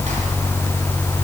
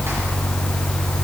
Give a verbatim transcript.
(no speech)